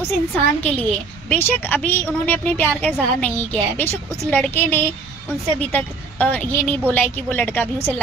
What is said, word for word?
उस इंसान के लिए। बेशक अभी उन्होंने अपने प्यार का इजहार नहीं किया है, बेशक उस लड़के ने उनसे अभी तक ये नहीं बोला है कि वो लड़का भी उसे